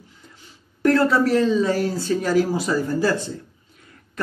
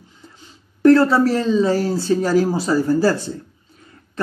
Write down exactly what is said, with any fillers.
pero también le enseñaremos a defenderse.